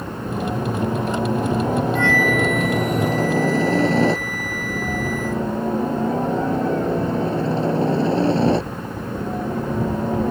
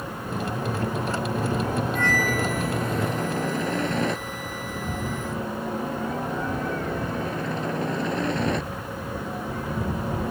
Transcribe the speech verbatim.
(no speech)